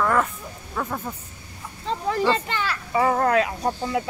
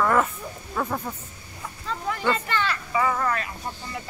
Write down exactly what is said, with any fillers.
Hop on the back. Alright, I'll hop on the back.